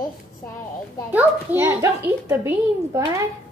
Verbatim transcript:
Don't pee. Yeah, don't eat the beans, bud.